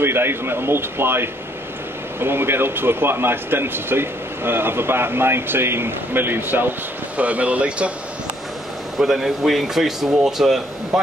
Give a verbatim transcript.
three days and it'll multiply, and when we get up to a quite nice density uh, of about nineteen million cells per milliliter, but then we increase the water by